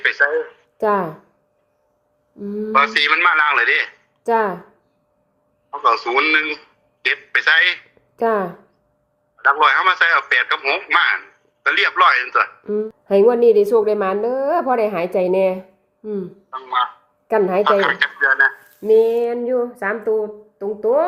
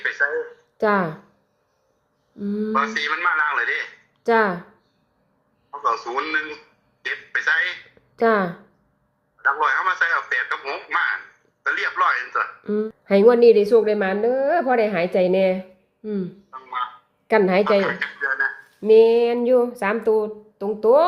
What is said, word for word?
ไปใส่จ้าอืมพอสีมันมาล่างเลยดิจ้าเขาก็ศูนย์หนึ่งเก็บไปใส่จ้าดักลอยเขามาใส่เอาแปดกับหกมาก็เรียบร้อยนั่นสิอืมให้งวดนี้ได้โชคได้หมานเด้อพอได้หายใจแน่อืมต้องมากันหายใจเมนอยู่สามตัวตรงตัว